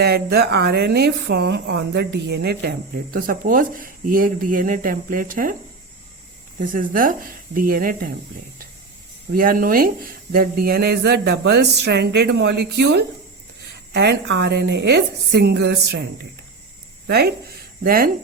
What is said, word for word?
that the R N A form on the D N A template. तो suppose ये एक D N A template है. This is the D N A template. We are knowing that D N A is a double-stranded molecule and R N A is single-stranded, right? Then